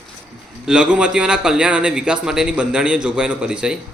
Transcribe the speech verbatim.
લઘુમતીઓના કલ્યાણ અને વિકાસ માટેની બંધારણીય જોગવાઈનો પરિચય